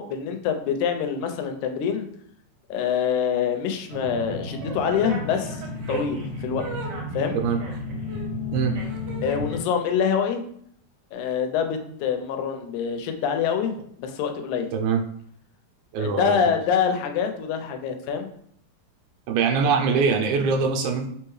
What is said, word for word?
بان انت بتعمل مثلا تمرين مش شدته عاليه بس طويل في الوقت، فاهم؟ تمام. امم والنظام اللاهوائي ده بتمرن بشده عاليه قوي بس وقت قليل. تمام. ايوه ده ده الحاجات وده الحاجات، فاهم؟ طب يعني انا اعمل ايه؟ يعني ايه الرياضه مثلا